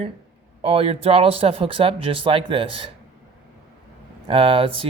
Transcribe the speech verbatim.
all your throttle stuff hooks up just like this. Uh, let's see.